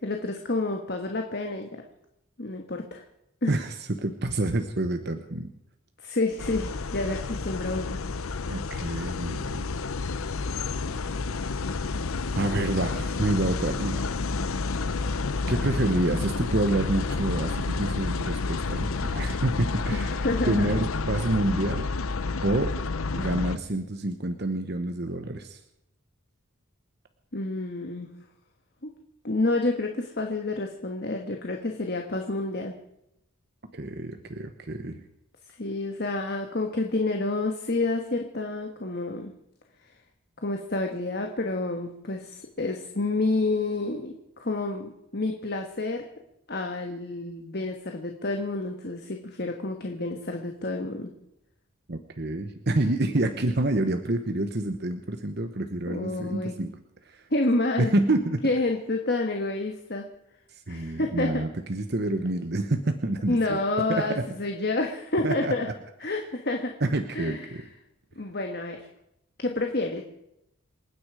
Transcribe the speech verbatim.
Te lo traes como paso la pena y ya, no importa. Se te pasa después de tanto. Sí, sí, ya se acostumbra uno. Ok. A ver, va, me va a otra. ¿Qué preferirías? Esto puedo hablar mucho de su respuesta. ¿Tener paz mundial o ganar ciento cincuenta millones de dólares? Mm, no, yo creo que es fácil de responder. Yo creo que sería paz mundial. Ok, ok, ok. Sí, o sea, como que el dinero sí da cierta como, como estabilidad, pero pues es mi, como mi placer al bienestar de todo el mundo. Entonces sí prefiero como que el bienestar de todo el mundo. Ok. Y aquí la mayoría prefirió el sesenta y uno por ciento, prefirió los ciento cincuenta. Qué mal, qué gente tan egoísta. Sí, no, te quisiste ver humilde. No, así soy yo. Ok, ok. Bueno, a ver, ¿qué prefieres?